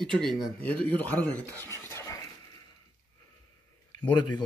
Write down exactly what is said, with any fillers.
이쪽에 있는 얘도 이것도 갈아줘야겠다. 모래도 이거